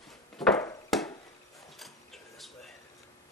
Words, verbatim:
Try this way.